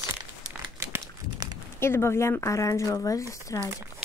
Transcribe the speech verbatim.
И добавляем оранжевого в эстраде.